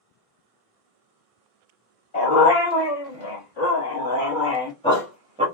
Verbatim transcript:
(no speech)